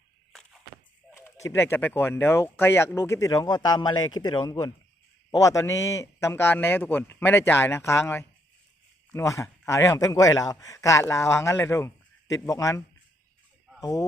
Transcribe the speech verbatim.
คลิปแรกจัดไปก่อนเดี๋ยวใครอยากดูคลิปที่สองก็ตามมาเลยคลิปที่สองทุกคนเพราะว่าตอนนี้ทำการแล้วทุกคนไม่ได้จ่ายนะค้างไว้นัวหาเรื่องต้นกล้วยลาวขาดลาวหางั้นเลยทุกติดบอกงั้นโอ้